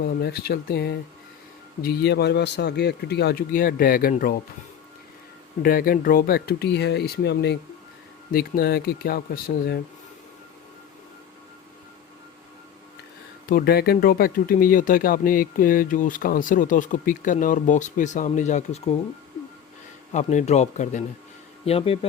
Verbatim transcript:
हम नेक्स्ट चलते हैं जी। ये हमारे पास आगे एक्टिविटी आ चुकी है drag and drop. Drag and drop activity है, इसमें हमने देखना है कि क्या क्वेश्चंस हैं। तो ड्रैग एंड ड्रॉप एक्टिविटी में ये होता है कि आपने एक जो उसका आंसर होता है उसको पिक करना और बॉक्स पे सामने जाके उसको आपने ड्रॉप कर देना है। यहाँ पे